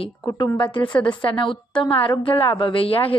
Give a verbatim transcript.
कुटुंबातील सदस्यांना उत्तम आरोग्य लाभावे या